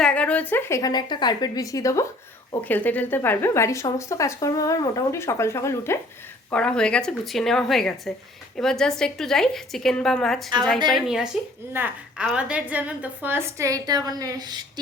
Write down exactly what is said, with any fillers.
জায়গা রয়েছে, এখানে একটা কার্পেট বিছিয়ে দেবো, ও খেলতে টেলতে পারবে। বাড়ির সমস্ত কাজকর্ম আমার মোটামুটি সকাল সকাল উঠে করা হয়ে গেছে, গুছিয়ে নেওয়া হয়ে গেছে। এবার জাস্ট একটু যাই চিকেন বা মাছ যাই পাই নিয়ে আসি। না আমাদের জানেন তো ফার্স্ট এইটা মানে